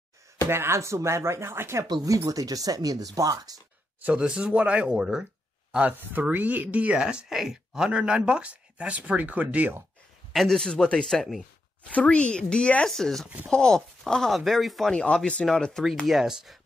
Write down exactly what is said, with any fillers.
Man, I'm so mad right now. I can't believe what they just sent me in this box. So this is what I ordered. A three D S. Hey, one hundred nine bucks. That's a pretty good deal. And this is what they sent me. Three D S's. Oh, haha, very funny. Obviously not a three D S,